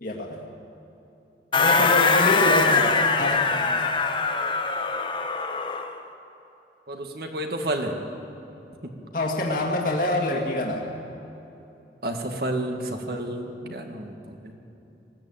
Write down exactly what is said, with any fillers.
Iya Pak. और उसमें कोई तो फल है। हाँ, उसके नाम में फल है और लड़की का नाम। असफल, सफल, क्या नाम?